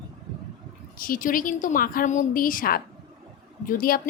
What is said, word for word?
খিচুড়ি কিন্তু মাখার মধ্যেই স্বাদ। যদি আপনি